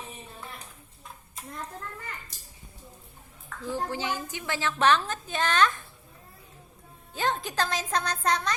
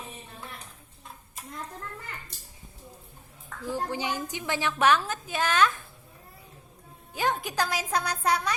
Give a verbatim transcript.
Tuh, punya Inci banyak banget ya. Yuk kita main sama-sama.